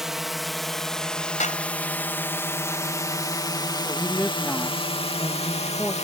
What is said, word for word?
For we live not in these horses.